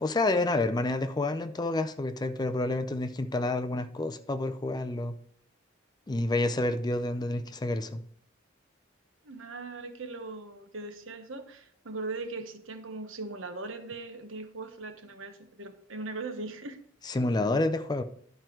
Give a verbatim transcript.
O sea, deben haber maneras de jugarlo en todo caso, ¿cachai? Pero probablemente tenés que instalar algunas cosas para poder jugarlo. Y vaya a saber Dios de dónde tenés que sacar eso. Nada, ahora que lo que decía eso, me acordé de que existían como simuladores de, de juegos Flash, una cosa así, pero es una cosa así. Simuladores de juego.